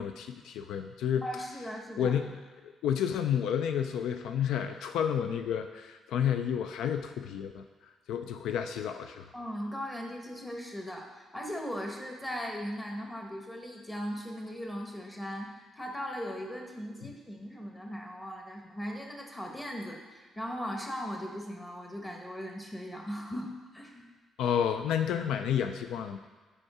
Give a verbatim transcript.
有体体会吗？就是哎，是的，是的，我那我就算抹了那个所谓防晒，穿了我那个防晒衣，我还是秃皮子，就就回家洗澡的时候。嗯，高原地区确实的，而且我是在云南的话，比如说丽江去那个玉龙雪山，它到了有一个停机坪什么的，反正我忘了叫什么，反正就那个草垫子，然后往上我就不行了，我就感觉我有点缺氧。哦，那你当时买那氧气罐了吗？